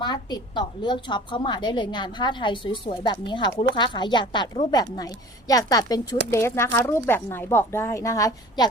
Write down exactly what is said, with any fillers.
มารถติดต่อเลือกช็อปเข้ามาได้เลยงานผ้าไทยสวยๆแบบนี้ค่ะคุณลูกค้าค่ะอยากตัดรูปแบบไหนอยากตัดเป็นชุดเดรสนะคะรูปแบบไหนบอกได้นะคะอยาก